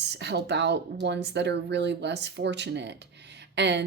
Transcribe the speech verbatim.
help out ones that are really less fortunate. And